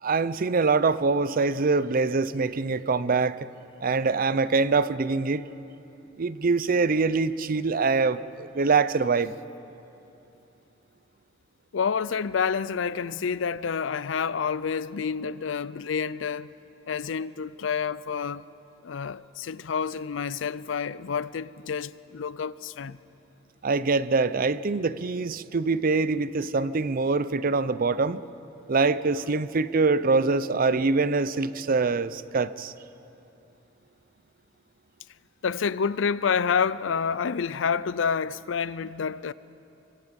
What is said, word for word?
I've seen a lot of oversized blazers making a comeback, and I'm a kind of digging it. It gives a really chill, uh, relaxed vibe. Oversight balanced, I can see that uh, I have always been that uh, brilliant uh, agent to try of uh, uh, sit house in myself. I worth it. Just look up Sven. I get that. I think the key is to be paired with something more fitted on the bottom, like uh, slim fit uh, trousers or even uh, silk uh, skirts. That's a good trip. I have. Uh, I will have to the explain with that. Uh,